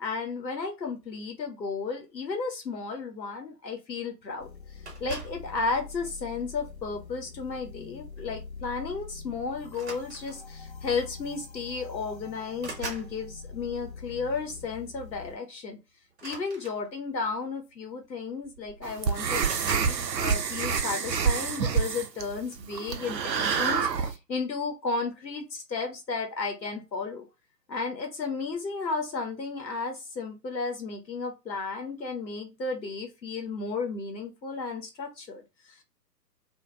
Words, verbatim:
And when I complete a goal, even a small one, I feel proud. Like it adds a sense of purpose to my day. Like planning small goals just helps me stay organized and gives me a clear sense of direction. Even jotting down a few things like I want to achieve uh, feels satisfying because it turns vague intentions into concrete steps that I can follow. And it's amazing how something as simple as making a plan can make the day feel more meaningful and structured.